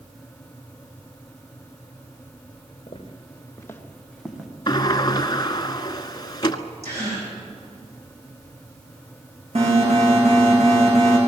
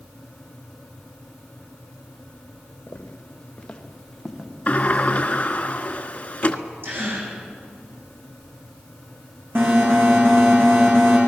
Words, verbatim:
(no speech)